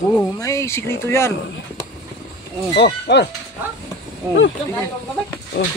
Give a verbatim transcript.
Oh, may sikreto yan. Oh, oh, oh. Oh, oh.